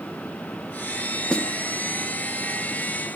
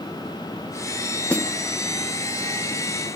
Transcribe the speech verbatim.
(no speech)